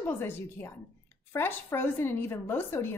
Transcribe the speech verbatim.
vegetables as you can. Fresh, frozen, and even low sodium